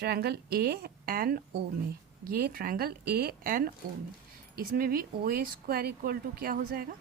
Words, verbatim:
triangle A N O में, ये triangle A N O में, इसमें भी ओ ए स्क्वायर इक्वल टू क्या हो जाएगा,